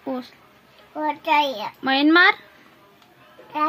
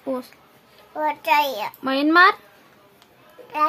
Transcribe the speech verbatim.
Pause. Myanmar.